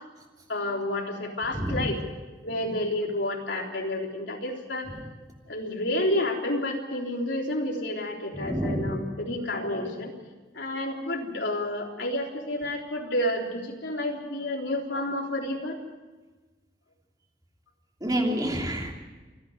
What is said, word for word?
uh, what to say, past life, where they lived, what happened, everything. That is uh, really happened, but in Hinduism we say that it has an uh, reincarnation. And could uh, I have to say that could uh, digital life be a new form of a rebirth? Maybe.